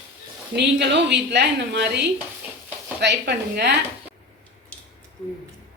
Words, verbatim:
நீங்களும் வீட்டில் இந்த மாதிரி ட்ரை பண்ணுங்கள்.